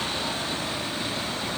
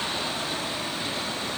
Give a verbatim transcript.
(no speech)